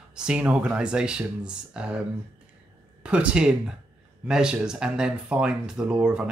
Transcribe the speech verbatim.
seen organisations um, put in measures and then find the law of